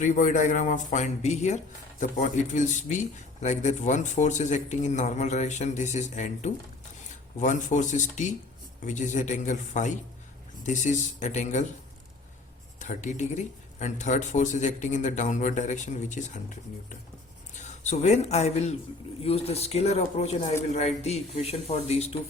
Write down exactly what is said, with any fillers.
free body diagram of point B here. The point, it will be like that, one force is acting in normal direction, this is N two, one force is T which is at angle phi, this is at angle thirty degree, and third force is acting in the downward direction which is one hundred Newton. So when I will use the scalar approach and I will write the equation for these two